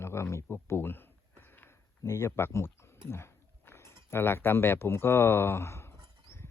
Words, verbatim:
แล้วก็มีพวกปูนนี่จะปักหมุดนะหลักๆตามแบบผมก็